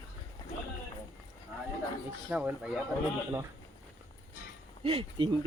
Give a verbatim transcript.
ভैया तीन